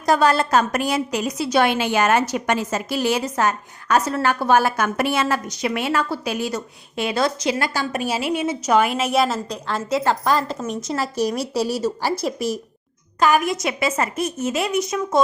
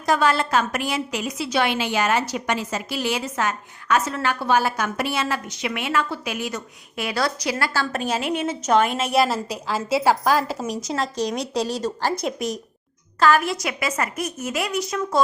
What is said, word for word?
వాళ్ళ కంపెనీ అని తెలిసి జాయిన్ అయ్యారా అని చెప్పనేసరికి లేదు సార్, అసలు నాకు వాళ్ళ కంపెనీ అన్న విషయమే నాకు తెలీదు, ఏదో చిన్న కంపెనీ అని నేను జాయిన్ అయ్యానంతే, అంతే తప్ప అంతకు మించి నాకేమీ తెలీదు అని చెప్పి కావ్య చెప్పేసరికి ఇదే విషయం